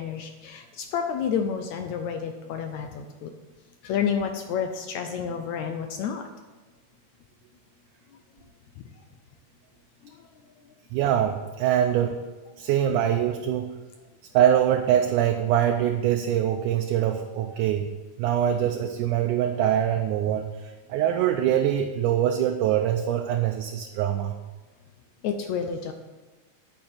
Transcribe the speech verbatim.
cherish. It's probably the most underrated part of adulthood, learning what's worth stressing over and what's not. Yeah, and uh, same. I used to spiral over text like, why did they say okay instead of okay? Now I just assume everyone tired and move on. Adulthood really lowers your tolerance for unnecessary drama. It really does.